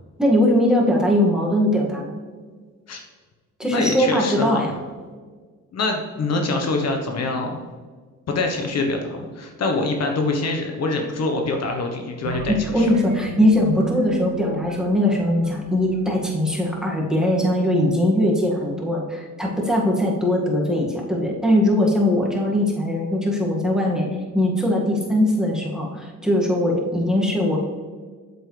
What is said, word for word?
那你为什么一定要表达有矛盾的表达呢？这是那也说话之确实啊。道呀。那你能讲授一下怎么样不带情绪的表达吗？但我一般都会先忍，我忍不住了，我表达的时候就就完全带情绪了。我跟你说，你忍不住的时候表达的时候，那个时候你想一带情绪了，二别人相当于说已经越界很多了，他不在乎再多得罪一下，对不对？但是如果像我这样立起来的人说，就是我在外面，你做到第三次的时候，就是说我已经是我